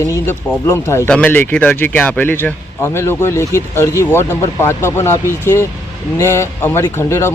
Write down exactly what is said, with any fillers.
એની અંદર પ્રોબ્લેમ થાય છે। તમે લેખિત અરજી ક્યાં આપેલી છે? અમે લોકોએ લેખિત અરજી વોર્ડ નંબર પાંચમાં પણ આપી છે ને અમારી ખંડેરાવ